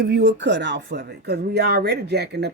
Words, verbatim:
give you a cutoff of it, because we already jacking up